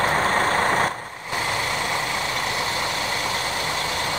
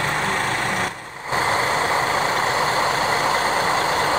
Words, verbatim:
(no speech)